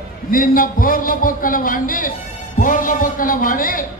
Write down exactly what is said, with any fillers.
నిన్న బోర్ల బొక్కల వాడి బోర్ల బొక్కల వాడి